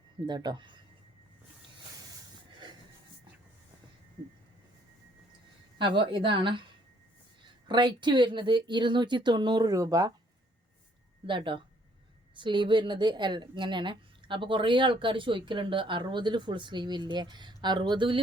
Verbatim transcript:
ഇതാട്ടോ. അപ്പോൾ ഇതാണ് റേറ്റ് വരുന്നത് ഇരുന്നൂറ്റി തൊണ്ണൂറ് രൂപ. ഇതാട്ടോ സ്ലീവ് വരുന്നത് ഇങ്ങനെയാണ്. അപ്പോൾ കുറേ ആൾക്കാർ ചോദിക്കലുണ്ട് അറുപതിൽ ഫുൾ സ്ലീവ് ഇല്ലേ, അറുപതിൽ